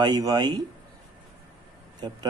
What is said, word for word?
Y Y chapter